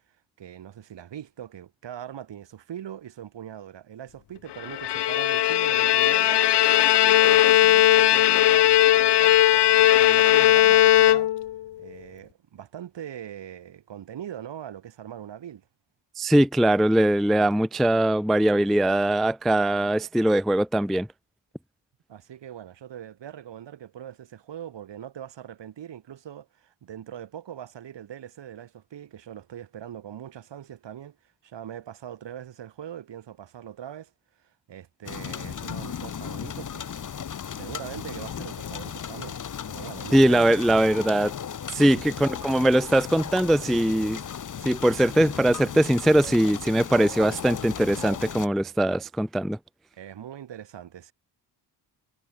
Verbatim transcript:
que no sé si la has visto, que cada arma tiene su filo y su empuñadura. El Ice of P te permite separar el filo de la empuñadura y eh, bastante contenido, ¿no? A lo que es armar una build. Sí, claro, le, le da mucha variabilidad a cada estilo de juego también. Así que bueno, yo te voy a recomendar que pruebes ese juego porque no te vas a arrepentir. Incluso dentro de poco va a salir el D L C de Lies of P, que yo lo estoy esperando con muchas ansias también. Ya me he pasado tres veces el juego y pienso pasarlo otra vez. Este es uno de mis juegos favoritos. Seguramente que va a ser mi favorito también. Pero bueno, Sí, la, ver- la verdad, sí, que con- como me lo estás contando, sí, sí, por serte, para serte sincero, sí, sí me pareció bastante interesante como me lo estás contando. es muy interesante.